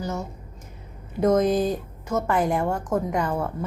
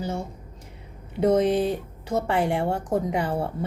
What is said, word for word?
ลบโดยทั่วไปแล้วว่าคนเราอ่ะ